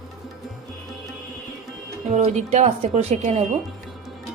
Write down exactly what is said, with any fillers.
এবার ওই দিকটাও আস্তে করে সেঁকে নেব।